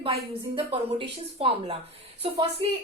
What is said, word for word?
by using the permutations formula. So firstly,